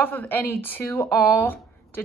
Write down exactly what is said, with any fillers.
off of any two all